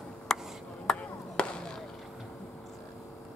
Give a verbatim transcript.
(no speech)